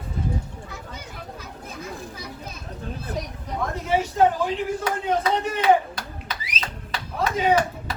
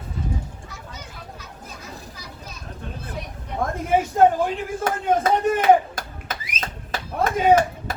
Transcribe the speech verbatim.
Hadi gençler oyunu biz oynuyoruz hadi. Hadi.